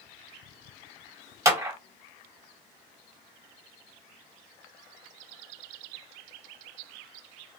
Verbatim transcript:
(no speech)